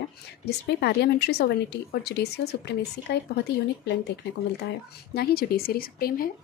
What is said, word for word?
जिसमें parliamentary sovereignty और judicial supremacy का एक बहुत ही यूनिक ब्लेंड देखने को मिलता है। ना ही जुडिशरी सुप्रीम है